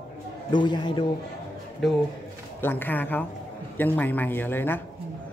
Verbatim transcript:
ดูยายดูดูหลังคาเขายังใหม่ๆอยู่เลยนะ